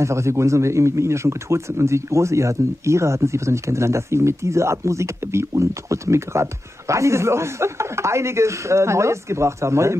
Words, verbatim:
Einfach aus dem Grund, weil wir mit ihnen ja schon getourt sind und die große Ehre hatten, Ehre hatten sie persönlich kennenzulernen, dass sie mit dieser Art Musik wie und Rhythmik Rap einiges los, einiges äh, Neues gebracht haben. Neue